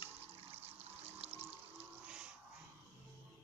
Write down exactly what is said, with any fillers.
(no speech)